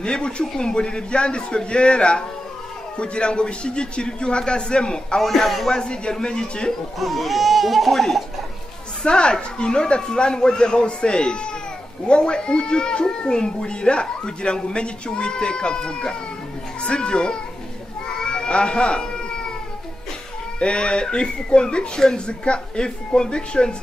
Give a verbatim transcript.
niba ucukumburira ibyanditswe byera kugira ngo bishyigikire ibyo uhagazemo, aho ntabwo wazigera umenya iki ukuri. Search in order to learn what the Bible says. Wowe ujye ucukumburira kugira ngo umenye icyo Uwiteka avuga, sibyo? Aha. Uh, if convictions if convictions